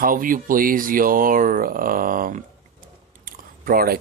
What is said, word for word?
how you place your um, product.